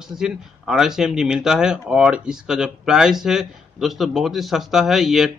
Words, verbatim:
Machine अढ़ाई सौ M G मिलता है और इसका जो प्राइस है दोस्तों बहुत ही सस्ता है। ये